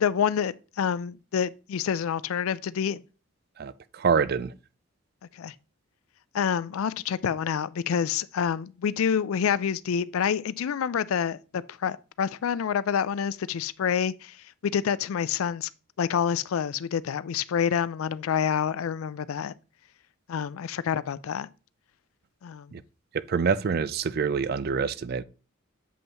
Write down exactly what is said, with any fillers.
the one that um, that you said is an alternative to DEET? Uh, picaridin. Okay. Um, I'll have to check that one out because um, we do we have used DEET, but I, I do remember the the breath run or whatever that one is that you spray. We did that to my son's, like all his clothes. We did that. We sprayed them and let them dry out. I remember that. Um, I forgot about that. Um, yeah. yeah, permethrin is severely underestimated.